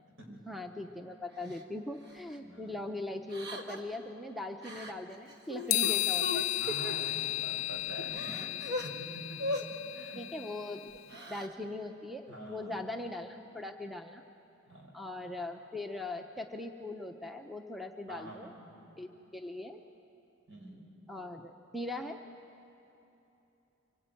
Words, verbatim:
हाँ, ठीक है, मैं बता देती हूँ। लौंग, इलायची वो सब कर लिया तुमने, दालचीनी डाल देना है, लकड़ी जैसा होता है। हाँ, मुझे प पता है। ठीक है, वो दालचीनी होती है, वो हाँ, ज़्यादा नहीं डालना, थोड़ा-सी डालना। हाँ। और अ, फिर अ, चक्री फूल होता है, वो थोड़ा-सी हाँ, डाल हाँ, दो हाँ। टेस्ट के लिए। हुँ। और जीरा है?